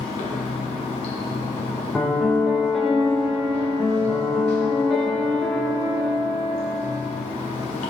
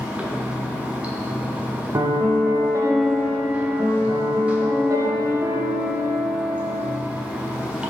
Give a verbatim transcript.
(no speech)